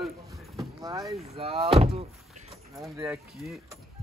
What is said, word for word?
Mais alto. Vamos ver aqui.